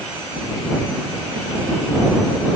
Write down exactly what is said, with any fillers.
(no speech)